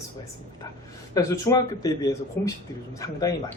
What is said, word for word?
수가 있습니다. 그래서 중학교 때에 비해서 공식들이 좀 상당히 많이